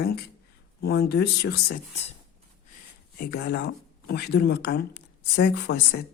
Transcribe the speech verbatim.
cinq moins deux sur sept égale à, on va le maqam, cinq fois sept.